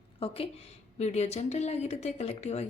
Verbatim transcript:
okay, video general ಆಗಿರುತ್ತೆ, collective ಆಗಿ